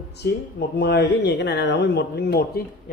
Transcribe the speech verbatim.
chín một mười cái gì, cái này là giống như một linh một chứ.